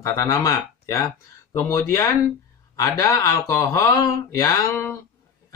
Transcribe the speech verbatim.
kata nama ya. Kemudian ada alkohol yang